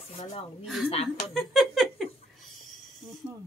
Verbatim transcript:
สิมาลองมีอยู่สามคน